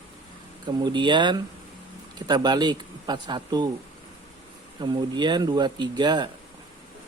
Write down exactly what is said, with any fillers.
kemudian kita balik empat puluh satu, kemudian dua puluh tiga,